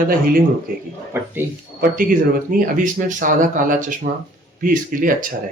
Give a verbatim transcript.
ज़्यादा हीलिंग रुकेगी। पट्टी पट्टी की ज़रूरत नहीं, अभी इसमें सादा काला चश्मा भी इसके लिए अच्छा रहेगा।